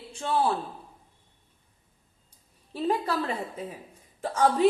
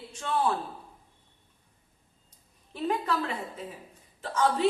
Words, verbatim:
Electron इनमें कम रहते हैं। तो अभी